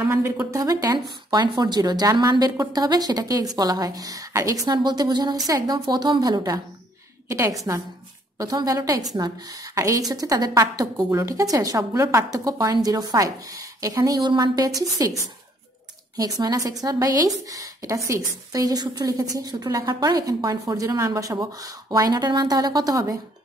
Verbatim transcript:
মান বের করতে হবে টেন পয়েন্ট ফোর জিরো, যার মান বের করতে হবে সেটাকে এক্স বলা হয়। আর এক্স নট বলতে বোঝানো হয়েছে একদম প্রথম ভ্যালুটা, এটা এক্স নট, প্রথম ভ্যালুটা এক্স নট। আর এইচ হচ্ছে তাদের পার্থক্যগুলো, ঠিক আছে, সবগুলোর পার্থক্য পয়েন্ট জিরো ফাইভ। এখানে ইউর মান পেয়েছি six, x minus x not by H, এটা সিক্স। তো এই যে সূত্র লিখেছি, সূত্র লেখার পরে এখানে পয়েন্ট ফোর জিরো মান বসাবো। ওয়াই নটের মান তাহলে কত হবে?